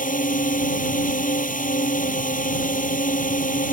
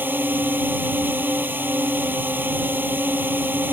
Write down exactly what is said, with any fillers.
(no speech)